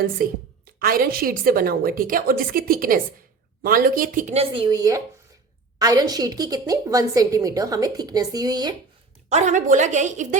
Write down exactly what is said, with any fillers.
से, iron sheet से बना हुआ है, ठीक है। और जिसकी थिकनेस, मान लो कि ये थिकनेस दी हुई है आयरन शीट की, कितनी, वन सेंटीमीटर हमें थिकनेस दी हुई है। और हमें बोला गया है इफ द